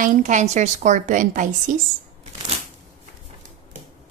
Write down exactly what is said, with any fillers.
Cancer, Scorpio, and Pisces.